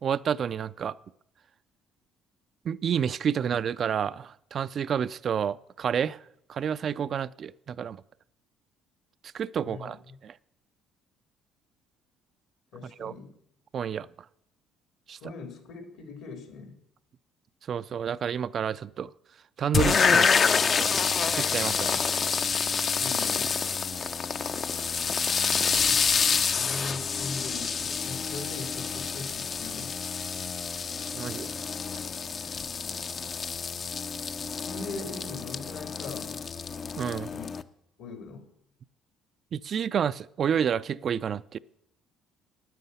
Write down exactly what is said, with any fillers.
終わった後になんか、いい飯食いたくなるから、炭水化物とカレーカレーは最高かなっていう。だからもう、作っとこうかなっていうね。話を今夜した。そういうの作り置きできるしね。そうそう。だから今からちょっと、タンドリーチキン作っちゃいますから。マジうん。泳ぐの？いちじかん泳いだら結構いいかなって。